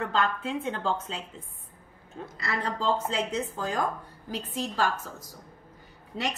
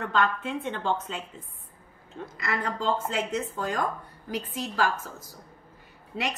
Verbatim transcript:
bark tins in a box like this, and a box like this for your mixed seed barks also. Next